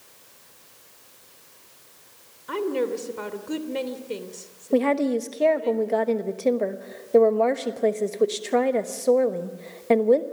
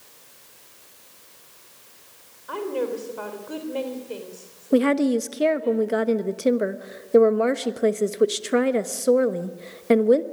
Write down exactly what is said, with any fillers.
I'm nervous about a good many things. We had to use care when we got into the timber. There were marshy places which tried us sorely, and went